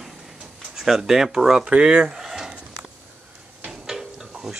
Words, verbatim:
It's got a damper up here. Of course,